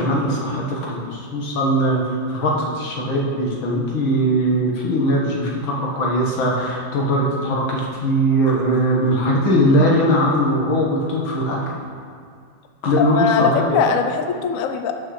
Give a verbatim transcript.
عندك صحتك وخصوصا في فترة الشباب بيخليكي في انرجي، في طاقة كويسة، تقدري تتحركي كتير. من الحاجات اللي لا غنى عنه هو الطوب في الأكل، طب لأنه ما على فكرة بصراحة. انا بحب التوم قوي بقى.